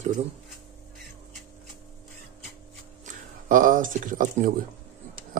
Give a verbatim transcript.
diyorum. Aa, sticker atmıyor bu.